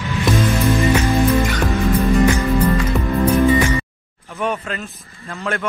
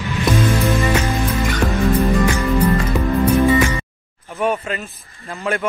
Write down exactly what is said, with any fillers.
അപ്പോൾ ഫ്രണ്ട്സ്, നമ്മളിപ്പോൾ